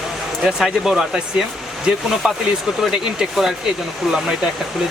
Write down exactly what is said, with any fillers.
এটা সাইজে বড় আঠাশ সিএম, যে কোনো পাতিল ইউজ করতে হবে, এটা ইনটেক করা আর কি, এই জন্য খুললাম না, এটা একটা খুলে